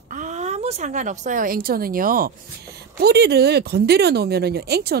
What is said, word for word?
아무 상관없어요. 앵초는요. 뿌리를 건드려 놓으면은요, 앵초